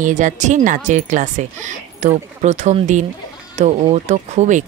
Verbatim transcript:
নিয়ে যাচ্ছি নাচের ক্লাসে। তো প্রথম দিন, তো ও তো খুব